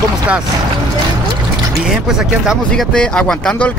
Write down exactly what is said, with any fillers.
¿Cómo estás? Bien, pues aquí andamos, fíjate, aguantando el